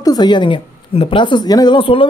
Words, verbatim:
செய்யாதீங்க இந்த ப்ராசஸ். ஏன்னா இதெல்லாம் சொல்லவே